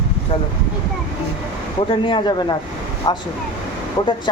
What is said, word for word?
চলো, ওটা নেওয়া যাবে না, আসো, ওটা